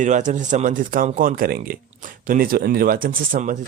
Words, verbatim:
निर्वाचन से संबंधित काम कौन करेंगे? तो निर्वाचन से संबंधित